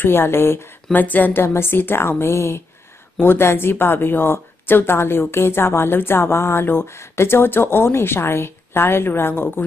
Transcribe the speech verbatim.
ထွေရလဲမကြမ်းတမ်းမစီးတတ်အောင်ပဲငိုတန်ကြီးပါပြီးတော့ကျုပ်သားလေးကိုကဲကြပါလောက်ကြပါလို့တကြောကြောအောနေရှာတယ်လာတဲ့လူရန်ကိုအခု